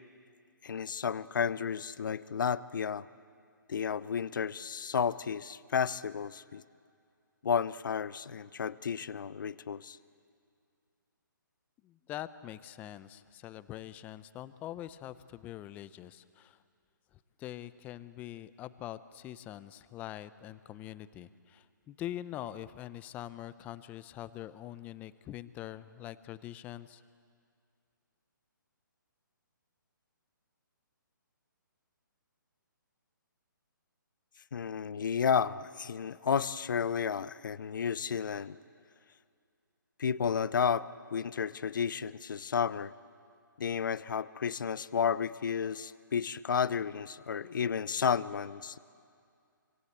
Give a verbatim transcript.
And in some countries like Latvia, they have winter solstice festivals with bonfires and traditional rituals. That makes sense. Celebrations don't always have to be religious, they can be about seasons, light, and community. Do you know if any summer countries have their own unique winter like traditions? Hmm, yeah, in Australia and New Zealand, people adopt winter traditions to summer. They might have Christmas barbecues, beach gatherings, or even sunburns.